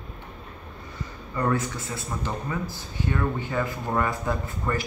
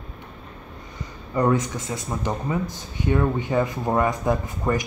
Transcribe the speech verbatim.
A risk assessment documents. Here we have various type of questions